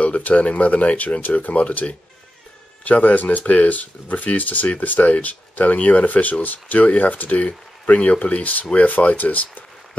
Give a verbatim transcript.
of turning Mother Nature into a commodity. Chavez and his peers refused to cede the stage, telling U N officials, "Do what you have to do, bring your police, we're fighters."